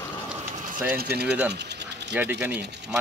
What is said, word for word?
सह्यांचे निवेदन या ठिकाणी